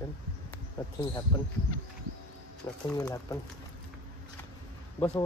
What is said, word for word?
Nothing happened. Nothing will happen. Bus